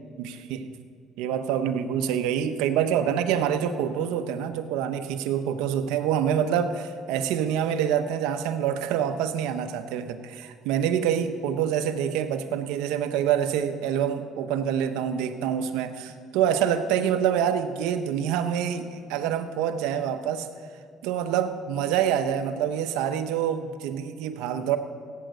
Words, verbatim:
ये ये बात तो आपने बिल्कुल सही कही। कई बार क्या होता है ना कि हमारे जो फोटोज होते हैं ना, जो पुराने खींचे हुए फोटोज होते हैं, वो हमें मतलब ऐसी दुनिया में ले जाते हैं जहाँ से हम लौट कर वापस नहीं आना चाहते फिर। मैंने भी कई फोटोज ऐसे देखे बचपन के, जैसे मैं कई बार ऐसे एल्बम ओपन कर लेता हूँ, देखता हूँ उसमें, तो ऐसा लगता है कि मतलब यार ये दुनिया में अगर हम पहुँच जाएं वापस, तो मतलब मज़ा ही आ जाए। मतलब ये सारी जो ज़िंदगी की भाग दौड़